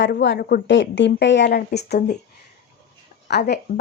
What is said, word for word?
బరువు అనుకుంటే దింపేయాలనిపిస్తుంది. అదే